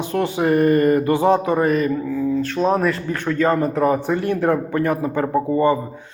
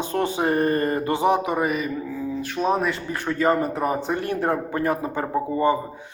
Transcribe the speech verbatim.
Насоси, дозатори, шланги більшого діаметра, циліндри, понятно, перепакував